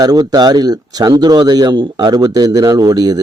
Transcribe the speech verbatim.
அறுபத்தி ஆறில் சந்திரோதயம் அறுபத்தைந்து நாள் ஓடியது.